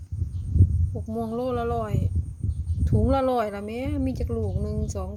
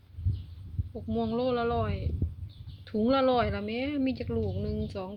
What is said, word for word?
บกม่วงโลละร้อยถุงละร้อยละแม่มีจักลูกหนึ่งสอง